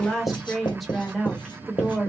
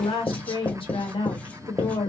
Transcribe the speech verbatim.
The last grains ran out, the door